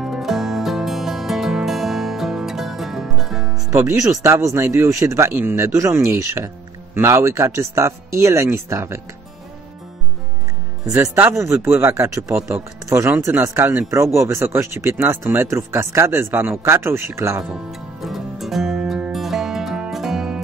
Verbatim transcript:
W pobliżu stawu znajdują się dwa inne, dużo mniejsze. Mały kaczy staw i jeleni stawek. Ze stawu wypływa Kaczy Potok, tworzący na skalnym progu o wysokości piętnastu metrów kaskadę zwaną Kaczą Siklawą.